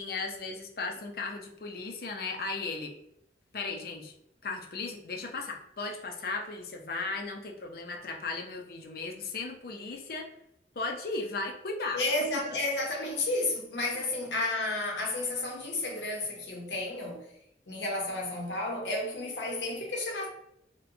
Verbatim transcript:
E às vezes passa um carro de polícia, né? Aí ele, peraí, gente, carro de polícia? Deixa passar. Pode passar, a polícia vai, não tem problema, atrapalha o meu vídeo mesmo. Sendo polícia, pode ir, vai cuidar. É, exa é exatamente isso. Mas assim, a, a sensação de insegurança que eu tenho em relação a São Paulo é o que me faz sempre questionar